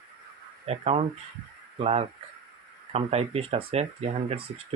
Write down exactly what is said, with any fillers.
Account clerk cum typist আছে three hundred sixty